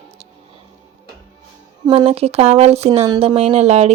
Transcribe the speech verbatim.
మనకి కావాల్సిన అందమైన లాడీ